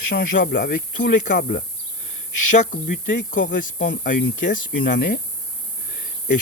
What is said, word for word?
changeable avec tous les câbles. Chaque butée correspond à une caisse, une année, et